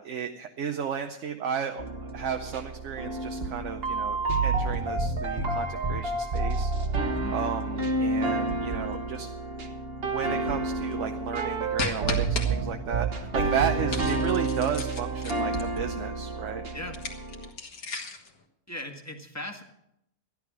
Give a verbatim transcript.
It is a landscape. I have some experience just kind of, you know, entering this the content creation space. Um, and, you know, just when it comes to like learning the great analytics and things like that, like that is, it really does function like a business, right? Yeah. Yeah, it's, it's fascinating.